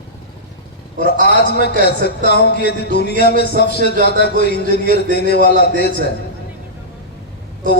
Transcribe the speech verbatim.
और आज मैं कह सकता हूं कि यदि दुनिया में सबसे ज्यादा कोई इंजीनियर देने वाला देश है तो